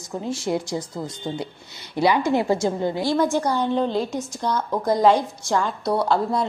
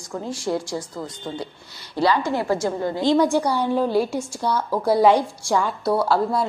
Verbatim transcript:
చేసుకుని షేర్ చేస్తూ వస్తుంది. ఇలాంటి నేపథ్యంలోనే ఈ మధ్య కాలంలో లేటెస్ట్ గా ఒక లైవ్ చాట్ తో అభిమానులు